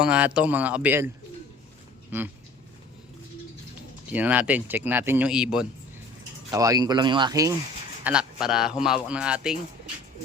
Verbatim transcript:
Mga to mga kabiel. Hmm. Tingnan natin, check natin yung ibon. Tawagin ko lang yung aking anak para humawak ng ating